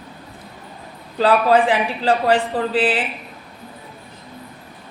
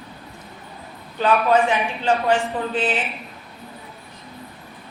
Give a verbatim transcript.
Clockwise anti clockwise করবে।